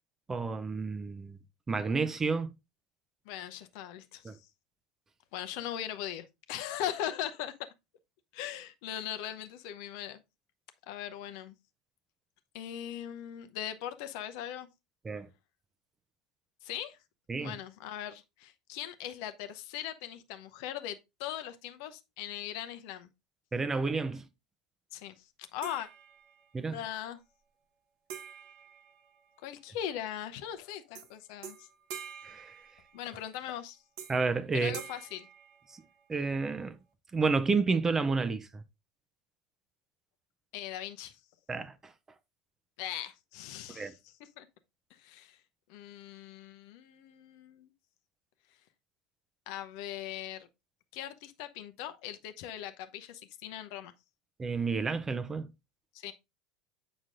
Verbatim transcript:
o, mm, magnesio. Bueno, ya está, listo. Bueno, yo no hubiera podido. No, no, realmente soy muy mala. A ver, bueno. Em, ¿de deporte sabes algo? Eh, ¿Sí? sí. Bueno, a ver. ¿Quién es la tercera tenista mujer de todos los tiempos en el Gran Slam? Serena Williams. Sí. ¡Ah! Mira. Nada. Cualquiera. Yo no sé estas cosas. Bueno, pregúntame vos. A ver. Pero eh, algo fácil. Eh, bueno, ¿quién pintó la Mona Lisa? Eh, Da Vinci. Ah. Ah. Muy bien. Mm, a ver. ¿Qué artista pintó el techo de la Capilla Sixtina en Roma? Eh, Miguel Ángel, ¿no fue? Sí.